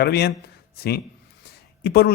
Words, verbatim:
bien, ¿sí? Y por